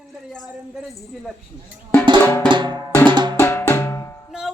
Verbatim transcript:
ಯಾರೆಂದರೆ ವಿಜಯಲಕ್ಷ್ಮಿ.